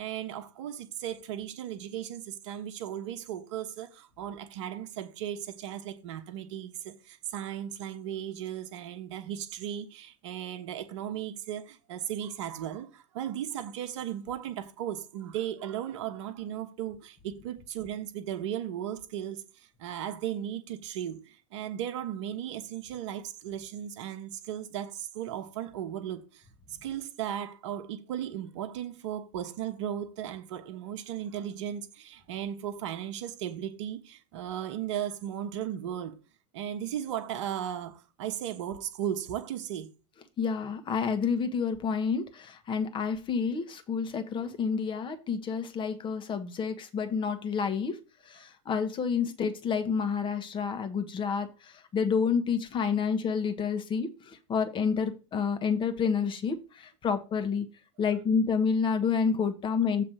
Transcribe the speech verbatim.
And of course it's a traditional education system which always focus on academic subjects such as like mathematics, science, languages, and uh, history, and uh, economics, uh, civics as well. While these subjects are important, of course they alone are not enough to equip students with the real world skills uh, as they need to thrive. And there are many essential life lessons and skills that school often overlook, skills that are equally important for personal growth and for emotional intelligence and for financial stability uh, in this modern world. And this is what uh, I say about schools. What you say? Yeah, I agree with your point, and I feel schools across India teach us like uh, subjects but not life. Also, in states like Maharashtra, uh, Gujarat, they don't teach financial literacy or enter, uh, entrepreneurship properly. Like in Tamil Nadu and Kota,